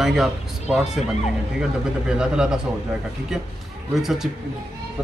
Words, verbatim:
कि आप स्पॉट से बन जाएंगे, ठीक है, डब्बे डब्बे अलग अलग सा हो जाएगा, ठीक है। वो एक सच